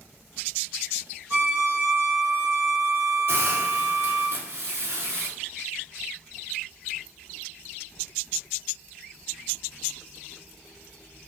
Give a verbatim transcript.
(no speech)